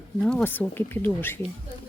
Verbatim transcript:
на високій підошві.